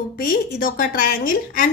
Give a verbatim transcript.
P, idoka triangle and